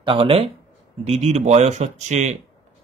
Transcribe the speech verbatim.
তাহলে দিদির বয়স হচ্ছে